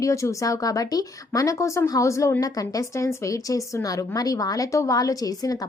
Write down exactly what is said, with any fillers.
Video చూసావు కాబట్టి మన కోసం హౌస్లో ఉన్న కంటెస్టెంట్స్ వెయిట్ చేస్తున్నారు. మరి వాళ్ళతో వాళ్ళు చేసిన